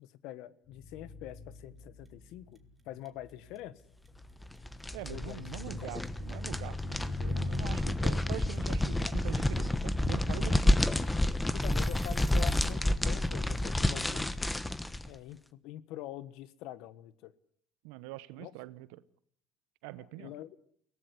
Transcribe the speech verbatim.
Você pega de cem F P S para cento e sessenta e cinco, faz uma baita diferença. É, mas vamos, vamos lugar, vamos lugar. É, em, em prol de estragar o monitor. Mano, eu acho que não estraga o monitor. É a minha opinião.